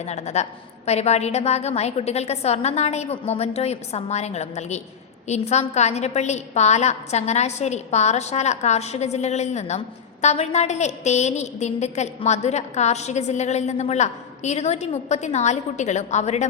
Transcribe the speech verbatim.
നടന്നത്. പരിപാടിയുടെ ഭാഗമായി കുട്ടികൾക്ക് സ്വർണ്ണ നാണയവും മൊമന്റോയും സമ്മാനങ്ങളും നൽകി. ഇൻഫാം കാഞ്ഞിരപ്പള്ളി, പാല, ചങ്ങനാശ്ശേരി, പാറശാല കാർഷിക ജില്ലകളിൽ നിന്നും തമിഴ്നാട്ടിലെ തേനി, ദിണ്ടുക്കൽ, മധുര കാർഷിക ജില്ലകളിൽ നിന്നുമുള്ള ഇരുന്നൂറ്റി മുപ്പത്തിനാല് കുട്ടികളും അവരുടെ